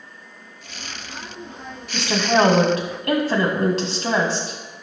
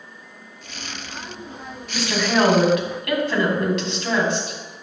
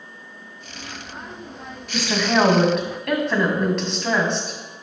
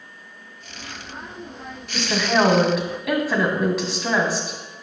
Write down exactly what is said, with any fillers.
said Harold, infinitely distressed.